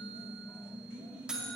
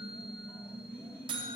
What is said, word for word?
(no speech)